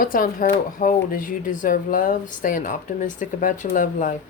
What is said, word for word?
What's on hold is you deserve love. Staying optimistic about your love life.